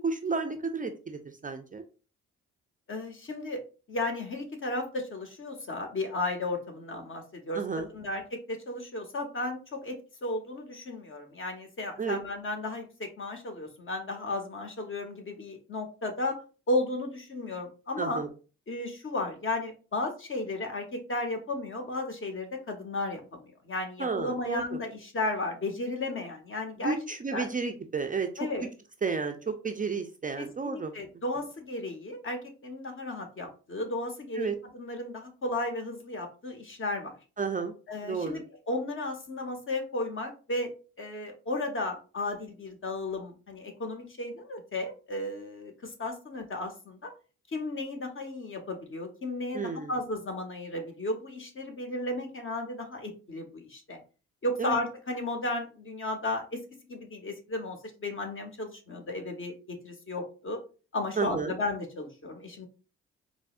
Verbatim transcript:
Koşullar ne kadar etkilidir sence? Eee, şimdi, yani, her iki taraf da çalışıyorsa, bir aile ortamından Hı bahsediyoruz, hı. kadın da erkek de çalışıyorsa ben çok etkisi olduğunu düşünmüyorum. Yani, sen sen Evet. benden daha yüksek maaş alıyorsun, ben daha az maaş alıyorum gibi bir noktada olduğunu düşünmüyorum. Hı Ama, hı. eee, şu var, yani, bazı şeyleri erkekler yapamıyor, bazı şeyleri de kadınlar yapamıyor. Yani, Ha, yapılamayan da doğru. işler var, becerilemeyen. Yani, Güç ve gerçekten beceri gibi. Evet, çok Evet. güç isteyen, çok beceri isteyen. Doğru. Kesinlikle. Hı hı. Doğası gereği erkeklerin daha rahat yaptığı, doğası gereği Evet. kadınların daha kolay ve hızlı yaptığı işler var. Hı hı. Eee, şimdi Doğru. onları aslında masaya koymak ve, eee, orada adil bir dağılım, hani, ekonomik şeyden öte, eee, kıstastan öte aslında kim neyi daha iyi yapabiliyor, kim neye daha Hımm. fazla zaman ayırabiliyor, bu işleri belirlemek herhâlde daha etkili bu işte. Yoksa Evet. artık, hani, modern dünyada eskisi gibi değil. Eskiden olsa, işte, benim annem çalışmıyordu, eve bir getirisi yoktu ama Hı şu anda hı. ben de çalışıyorum, eşim